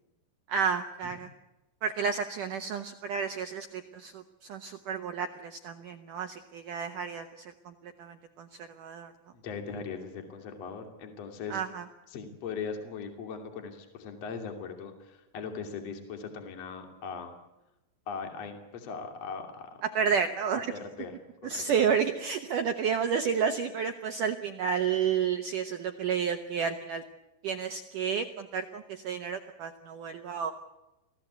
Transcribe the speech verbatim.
Ah, claro, porque las acciones son súper agresivas y las criptos su- son súper volátiles también, ¿no? Así que ya dejarías de ser completamente conservador, ¿no? Ya dejarías de ser conservador. Entonces, Ajá, sí, podrías como ir jugando con esos porcentajes de acuerdo a lo que estés dispuesta también a, a, a, a in- pues a, a, a- a perder, ¿no? a perder, Sí, correcto. porque no, no queríamos decirlo así, pero pues al final, sí, eso es lo que he leído, que al final tienes que contar con que ese dinero capaz no vuelva